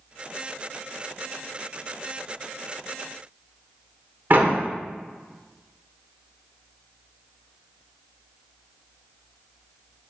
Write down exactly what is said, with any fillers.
(no speech)